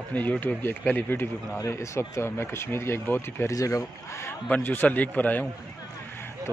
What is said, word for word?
अपने यूट्यूब की एक पहली वीडियो भी बना रहे हैं। इस वक्त मैं कश्मीर की एक बहुत ही प्यारी जगह बनजूसा लेक पर आया हूँ।